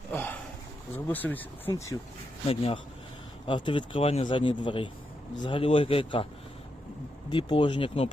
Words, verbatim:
Зробив собі функцію на днях автовідкривання задніх дверей. Взагалі логіка яка? Дві положення кнопки.